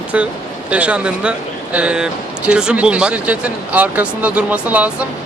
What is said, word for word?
yaşandığında evet. e, çözüm bulmak. Şirketin arkasında durması lazım.